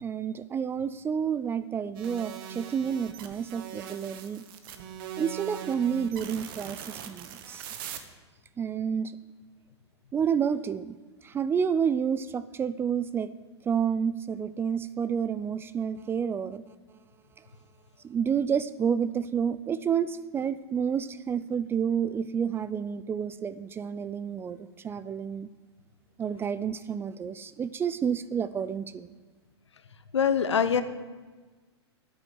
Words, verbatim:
And I also like the idea of checking in with myself regularly instead of only during crisis moments. And what about you? Have you ever used structured tools like prompts or routines for your emotional care, or do you just go with the flow? Which ones felt most helpful to you if you have any tools like journaling or traveling or guidance from others? Which is useful according to you? Well, uh, yeah,